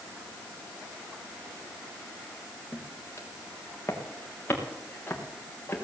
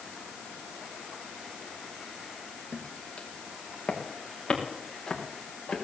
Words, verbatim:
(no speech)